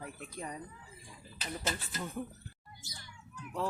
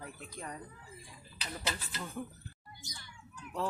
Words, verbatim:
High-tech yan. Ano pang gusto mo? Oh.